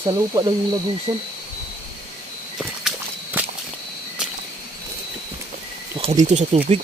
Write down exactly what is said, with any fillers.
Sa lupa daw yung lagusan. Baka dito sa tubig.